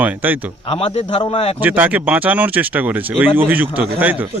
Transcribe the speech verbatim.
তাই তো আমাদের ধারণা এখন যে তাকে বাঁচানোর চেষ্টা করেছে ওই অভিযুক্তকে, তাই তো?